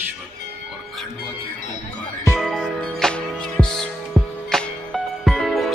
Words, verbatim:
और खंडवा के ओंकारेश्वर।